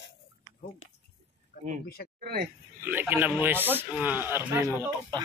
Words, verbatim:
Hmm. Kinabuhis mga army mga papa.